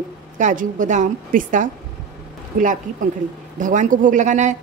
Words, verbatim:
काजू, बादाम, पिस्ता, गुलाब की पंखड़ी भगवान को भोग लगाना है।